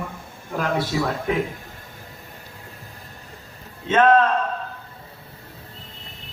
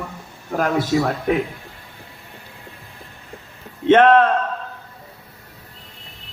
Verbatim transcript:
करावीशी वाटते. या